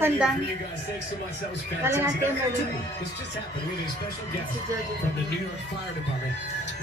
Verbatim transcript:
Tandang. Galing natin mo. Si Jojo.